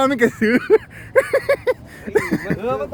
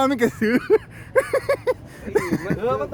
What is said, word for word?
ไม่กระสือ